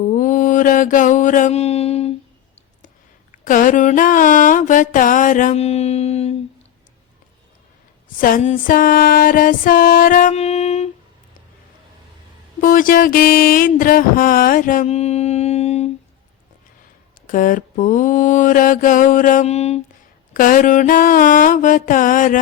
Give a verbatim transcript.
पूरगौरं करुणावतारं संसारसारं भुजगेन्द्रहारं कर्पूरगौरं करुणावतारम्